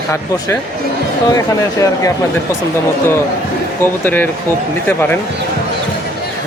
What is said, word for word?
হাট বসে। তো এখানে এসে আর কি আপনাদের পছন্দ মতো কবুতরের খোপ নিতে পারেন।